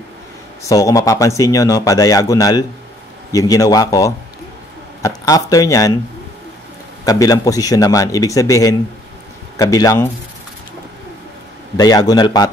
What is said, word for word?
So kung mapapansin nyo, no, pa-diagonal yung ginawa ko. At after nyan, kabilang posisyon naman. Ibig sabihin, kabilang diagonal pattern.